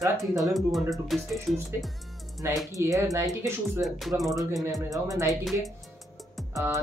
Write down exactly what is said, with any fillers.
Three thousand two hundred rupees के shoes थे। Nike है, नाइकी के शूज़ पूरा मॉडल के में जाऊँ मैं, नाइकी के